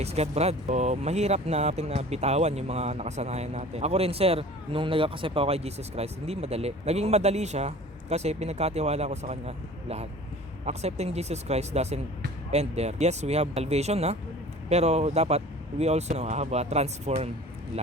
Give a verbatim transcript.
Praise God, Brad. So, mahirap na bitawan yung mga nakasanayan natin. Ako rin, sir, nung nag-accept ako kay Jesus Christ, hindi madali. Naging madali siya kasi pinagkatiwala ko sa Kanya lahat. Accepting Jesus Christ doesn't end there. Yes, we have salvation na, pero dapat we also know, have a transformed